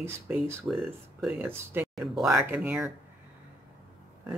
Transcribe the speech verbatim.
space with putting a stain in black in here.